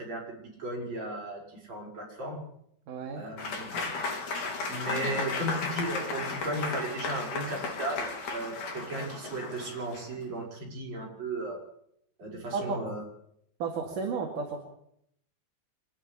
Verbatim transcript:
trader un peu de Bitcoin via différentes plateformes. Ouais. Euh, mais comme tu dis, pour le Bitcoin, il fallait déjà un bon capital. Euh, quelqu'un qui souhaite se lancer dans le trading un peu euh, de façon... Pas, for euh... pas forcément, pas forcément.